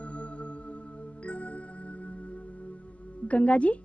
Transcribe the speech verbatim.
Ganga ji,